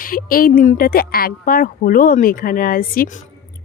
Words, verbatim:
এই দিনটাতে একবার হলেও আমি এখানে আসি।